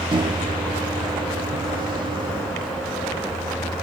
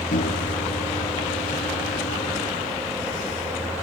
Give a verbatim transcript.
(no speech)